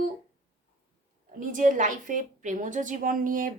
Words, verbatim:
নিজের লাইফে প্রেমজ জীবন নিয়ে